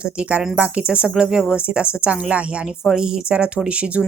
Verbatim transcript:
होती, कारण बाकीचं सगळं व्यवस्थित असं चांगलं आहे आणि फळी ही जरा थोडीशी जुन